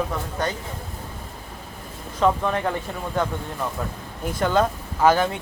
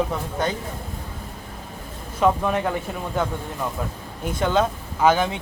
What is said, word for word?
পাবেন, তাই সব ধরনের কালেকশনের মধ্যে আপনাদের জন্য অফার ইনশাল্লাহ। আগামী